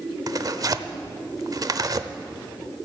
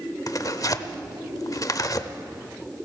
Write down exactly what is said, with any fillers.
(no speech)